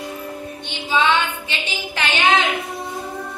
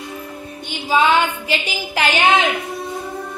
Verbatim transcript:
He was getting tired.